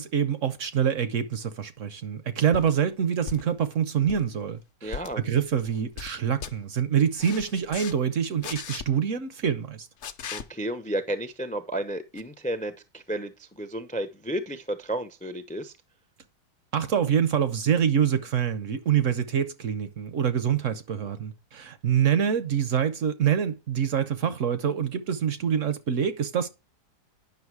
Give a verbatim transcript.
eben oft schnelle Ergebnisse versprechen, erklären aber selten, wie das im Körper funktionieren soll. Ja. Begriffe wie Schlacken sind medizinisch nicht eindeutig und echte Studien fehlen meist. Okay, und wie erkenne ich denn, ob eine Internetquelle zu Gesundheit wirklich vertrauenswürdig ist? Achte auf jeden Fall auf seriöse Quellen wie Universitätskliniken oder Gesundheitsbehörden. Nenne die Seite, nenne die Seite Fachleute und gibt es in Studien als Beleg, ist das